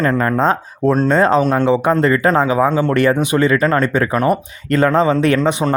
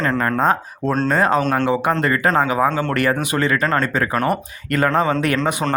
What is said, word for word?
என்னென்னா, ஒன்று அவங்க அங்கே உட்காந்துக்கிட்டு நாங்கள் வாங்க முடியாதுன்னு சொல்லி ரிட்டன் அனுப்பியிருக்கணும். இல்லைனா வந்து என்ன சொன்னாங்க